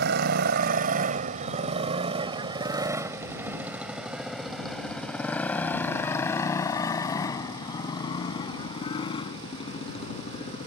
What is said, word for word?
(no speech)